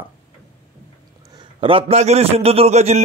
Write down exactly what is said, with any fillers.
रत्नागिरी सिंधुदुर्ग जिल्ह्यात